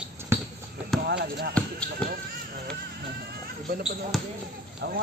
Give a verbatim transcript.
Ito nga lang, hindi nakakasip sa ko. Iba na pa naman.